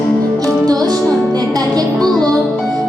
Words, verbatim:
І точно не так, як було.